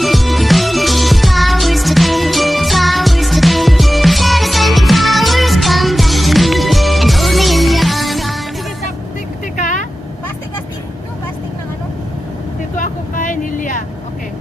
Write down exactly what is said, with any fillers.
Plastic, plastic. Itu plastic ng ano? Dito ako kay Nilia. Okay.